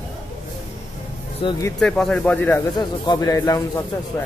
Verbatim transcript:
So गीत चाहिँ पछाडि बजिरहेको छ, सो कपिराइट लाउन सक्छ।